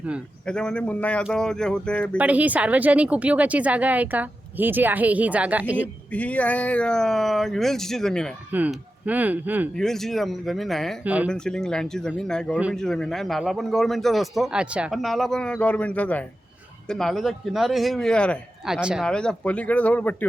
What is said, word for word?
त्याच्यामध्ये मुन्ना यादव जे होते. पण ही सार्वजनिक उपयोगाची जागा आहे का? ही जी आहे ही जागा ही ही आहे युएलसीची जमीन आहे. युएलसीची जमीन आहे. अर्बन सिलिंग लँडची जमीन आहे. गव्हर्नमेंटची जमीन आहे. नाला पण गव्हर्नमेंटचाच असतो. अच्छा. पण नाला पण गव्हर्नमेंटचाच आहे. ते नाल्याच्या किनारे हे विहार आहे आणि नाल्याच्या पलीकडे झोपडपट्टी